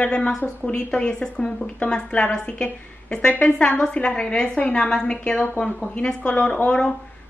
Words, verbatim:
verde más oscurito y este es como un poquito más claro, así que estoy pensando si las regreso y nada más me quedo con cojines color oro